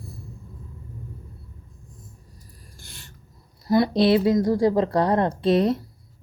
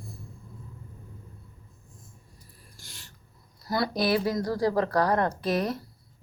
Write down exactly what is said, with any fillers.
ਹੁਣ A ਬਿੰਦੂ ਤੇ ਪ੍ਰਕਾਰ ਰੱਖ ਕੇ